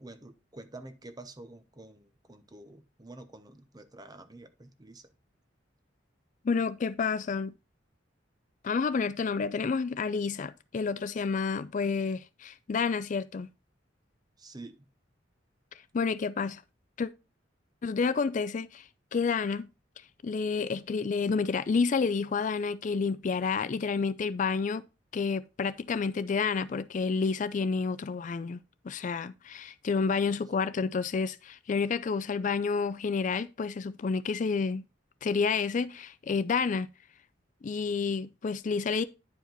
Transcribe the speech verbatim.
Bueno, cuéntame qué pasó con, con, con tu, bueno, con nuestra amiga, pues, Lisa. Bueno, ¿qué pasa? Vamos a ponerte nombre. Tenemos a Lisa. El otro se llama, pues, Dana, ¿cierto? Sí, Bueno, ¿y qué pasa? Re- Resulta y acontece que Dana le escribe, no mentira, Lisa le dijo a Dana que limpiara literalmente el baño que prácticamente es de Dana, porque Lisa tiene otro baño. O sea, tiene un baño en su cuarto, entonces la única que usa el baño general, pues se supone que se, sería ese, eh, Dana. Y pues Lisa le